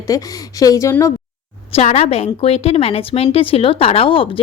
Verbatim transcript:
সেই জন্য যারা ব্যাংকোয়েটের ম্যানেজমেন্টে ছিল তারাও অবজেক্ট